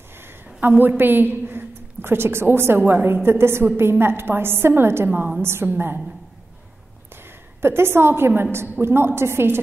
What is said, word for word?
And would be, critics also worry, that this would be met by similar demands from men. But this argument would not defeat a